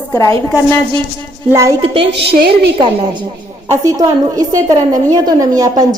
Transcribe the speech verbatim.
Subscribe ਕਰਨਾ ਜੀ, like ਤੇ ਸ਼ੇਅਰ ਵੀ ਕਰਨਾ ਜੀ। ਅਸੀਂ ਤੁਹਾਨੂੰ ਇਸੇ ਤਰ੍ਹਾਂ ਨਵੀਆਂ ਤੋਂ ਨਵੀਆਂ